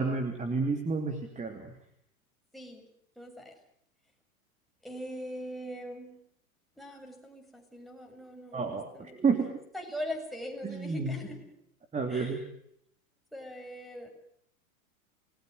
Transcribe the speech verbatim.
Americanismo mexicano. Sí, vamos a ver. Eh, no, pero está muy fácil. No, no, no. Oh. Hasta yo la sé, no soy mexicana. A ver. A ver.